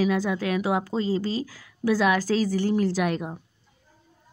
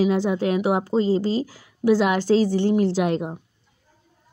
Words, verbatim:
लेना चाहते हैं तो आपको ये भी बाज़ार से इजीली मिल जाएगा।